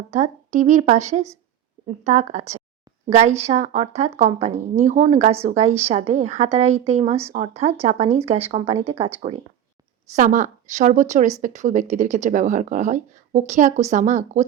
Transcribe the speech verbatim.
অর্থাৎ টিভির পাশে তাক আছে। গাইশা অর্থাৎ কোম্পানি, নিহন গাসু গাইশাদে হাতারাইতেইমাস অর্থাৎ জাপানিজ গ্যাস কোম্পানিতে কাজ করি। সামা সর্বোচ্চ রেসপেক্টফুল ব্যক্তিদের ক্ষেত্রে ব্যবহার করা হয়। ওখিয়াকু সামা